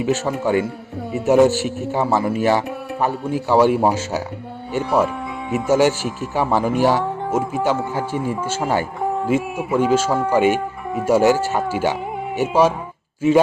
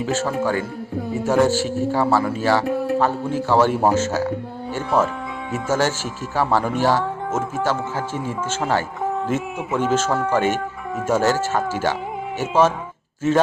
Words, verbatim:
পরিবেশন করেন বিদ্যালয়ের শিক্ষিকা মাননীয়া ফাল্গুনী কাওয়ারি মহাশয়া। এরপর বিদ্যালয়ের শিক্ষিকা মাননীয়া অর্পিতা মুখার্জির নির্দেশনায় নৃত্য পরিবেশন করে বিদ্যালয়ের ছাত্রীরা। এরপর ক্রীড়া